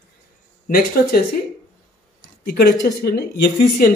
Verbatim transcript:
next వచ్చేసి ఇక్కడ వచ్చేసి ఎఫిషియన్సీ